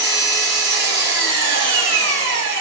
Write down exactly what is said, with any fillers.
(no speech)